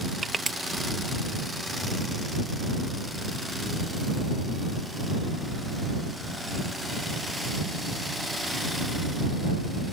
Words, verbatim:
(no speech)